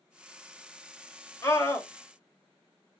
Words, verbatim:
Oh!